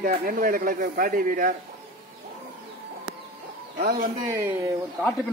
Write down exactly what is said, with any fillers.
நெல் வயல் கலக்கிற பாடி வீடர், அதாவது வந்து ஒரு காட்டு